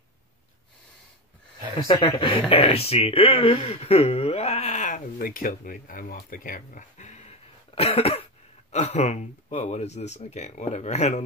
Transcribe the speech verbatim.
Heresy. They killed me. I'm off the camera. um, well, what is this? I can't, whatever, I don't know.